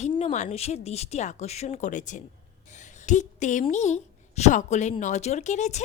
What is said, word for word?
ভিন্ন মানুষের দৃষ্টি আকর্ষণ করেছেন। ঠিক তেমনি সকলের নজর কেড়েছেন